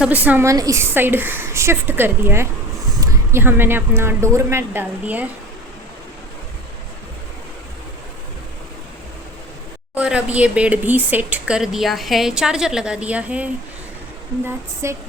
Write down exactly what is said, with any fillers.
सब सामान इस साइड शिफ्ट कर दिया है। यहाँ मैंने अपना डोर मैट डाल दिया है और अब ये बेड भी सेट कर दिया है, चार्जर लगा दिया है। That's it.